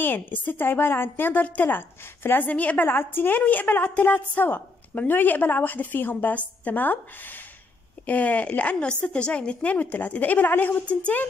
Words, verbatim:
اثنين، الستة عبارة عن اثنين ضرب ثلاث، فلازم يقبل على الاثنين ويقبل على الثلاث سوا، ممنوع يقبل على وحدة فيهم بس. تمام؟ آه لأنه الستة جاي من اثنين والثلاث، إذا قبل عليهم التنتين